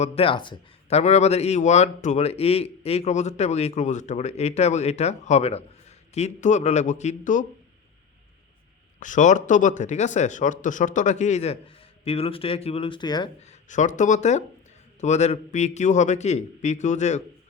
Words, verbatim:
মধ্যে আছে। তারপরে আমাদের এই ওয়ান টু মানে এই এই ক্রোমোজোমটা এবং এই ক্রোমোজোমটা মানে এইটা এবং এটা হবে না, কিন্তু আমরা লিখবো কিন্তু শর্ত মতে, ঠিক আছে, শর্ত শর্তটা কি, এই যে P belongs to A Q belongs to এ, শর্ত মতে তোমাদের পি কিউ হবে কি, পি কিউ যে